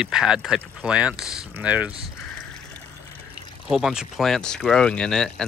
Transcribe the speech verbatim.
pad type of plants, and there's a whole bunch of plants growing in it. And